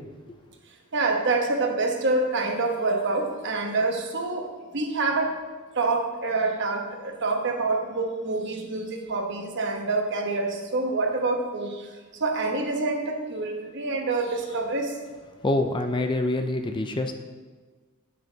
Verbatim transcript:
Yeah, that's the best uh, kind of workout. And uh, so we have talked uh, talked talked about book, movies, music, hobbies, and uh, careers. So what about food? So any recent culinary and uh, discoveries? Oh, I made a really delicious